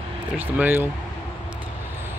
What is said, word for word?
There's the mail.